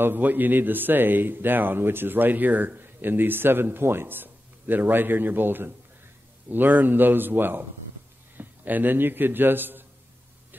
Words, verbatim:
of what you need to say down, which is right here in these seven points that are right here in your bulletin. Learn those well. And then you could just